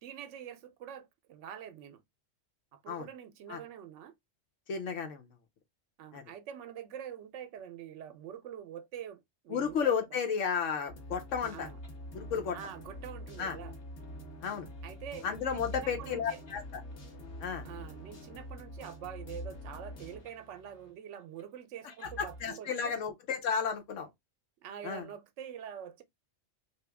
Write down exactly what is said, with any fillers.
Teenage years కూడా రాలేదు నేను. అప్పుడు కూడా నేను చిన్నగానే ఉన్నా. చిన్నగానే ఉన్నాం అప్పుడు. అయితే మన దగ్గర ఉంటాయి కదండి ఇలా మురుకులు ఒత్తే మురుకులు ఒత్తేది ఆ గొట్టం అంటారు. మురుకులు గొట్టం గొట్టం ఉంటుంది కదా. అవును. అయితే అందులో ముద్ద పెట్టి ఇలా చేస్తారు. నేను చిన్నప్పటి నుంచి అబ్బా ఇదేదో చాలా తేలికైన పండుగ ఉంది, ఇలా మురుగులు చేసుకుంటూ ఇలాగ నొక్కితే చాలా అనుకున్నాం. ఇలా నొక్కితే ఇలా వచ్చే